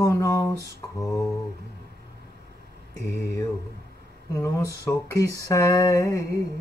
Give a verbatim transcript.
Conosco, io non so chi sei.